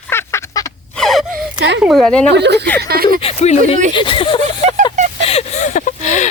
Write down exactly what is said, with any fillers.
เบื่อเลยเนาะปุยลุย